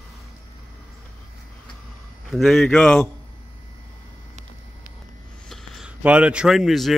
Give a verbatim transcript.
And there you go. Well, the train museum